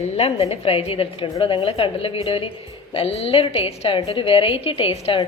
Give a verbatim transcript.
എല്ലാം തന്നെ ഫ്രൈ ചെയ്തെടുത്തിട്ടുണ്ട്. നിങ്ങൾ കണ്ടുള്ള വീഡിയോയിൽ നല്ലൊരു ടേസ്റ്റാണ് കേട്ടോ, ഒരു വെറൈറ്റി ടേസ്റ്റാണ്.